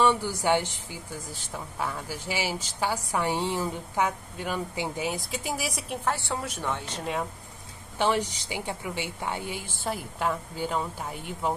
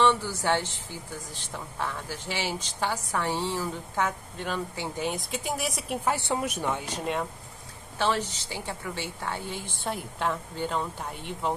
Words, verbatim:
as fitas estampadas, gente, tá saindo, tá virando tendência, porque tendência quem faz somos nós, né? Então a gente tem que aproveitar e é isso aí, tá? Verão tá aí, volta.